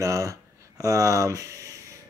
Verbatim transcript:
uh, um,